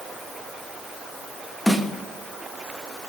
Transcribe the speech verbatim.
(no speech)